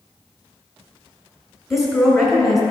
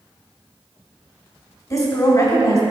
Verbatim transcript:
This girl recognized